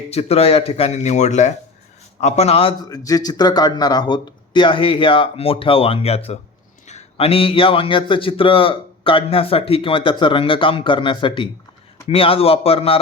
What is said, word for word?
एक चित्र या ठिकाणी निवडलं आहे. आपण आज जे चित्र काढणार आहोत ते आहे ह्या मोठ्या वांग्याचं. आणि या वांग्याचं चित्र काढण्यासाठी किंवा त्याचं रंगकाम करण्यासाठी मी आज वापरणार